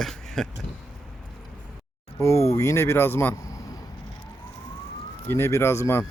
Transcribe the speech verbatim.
Oo, yine bir azman. Yine bir azman.